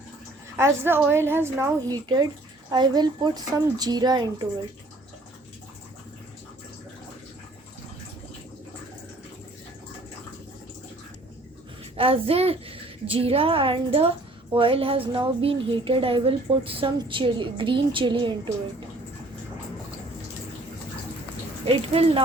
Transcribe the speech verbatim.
As the oil has now heated, I will put some jeera into it. As the jeera and the oil has now been heated, I will put some chili, green chili into it. It will now